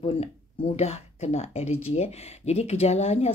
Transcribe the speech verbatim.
pun mudah kena alergi. Eh. Jadi gejalanya